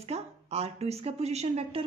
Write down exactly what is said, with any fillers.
इसका are to इसका position vector